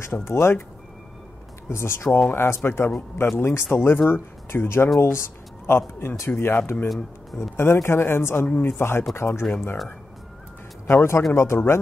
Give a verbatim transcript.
of the leg. This is a strong aspect that, that links the liver to the genitals up into the abdomen, and then, and then it kind of ends underneath the hypochondrium there. Now we're talking about the